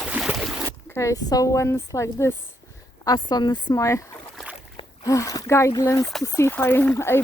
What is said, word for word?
Okay, so when it's like this, Aslan is my uh, guidelines to see if I am able